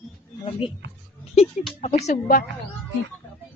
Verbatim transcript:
Lagi. Ako'y sugba.